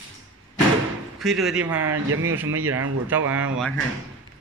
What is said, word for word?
亏这个地方也没有什么易燃物，这玩意儿完事儿。